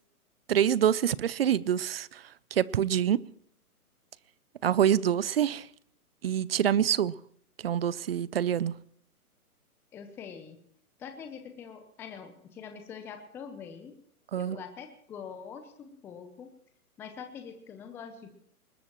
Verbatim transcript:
três doces preferidos, que é pudim, arroz doce e tiramisu, que é um doce italiano. Eu sei. Tu acredita que eu. Ah, não. Tiramisu eu já provei. Eu Ah, até gosto um pouco. Mas tu acredita que eu não gosto de